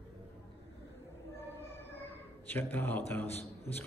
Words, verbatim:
Check that out, Daz. Let's